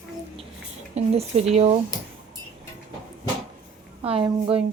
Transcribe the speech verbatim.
In this video I am going